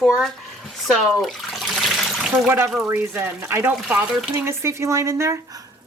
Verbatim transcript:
for. So for whatever reason, I don't bother putting a safety line in there.